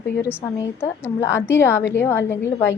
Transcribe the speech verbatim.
അപ്പോൾ ഈ ഒരു സമയത്ത് നമ്മൾ അതിരാവിലെയോ അല്ലെങ്കിൽ വൈ